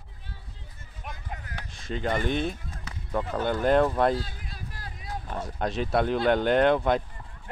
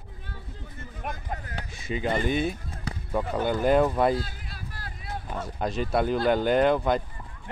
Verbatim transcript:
Chega ali, toca Leléu, vai ajeitar ali o Leléu, vai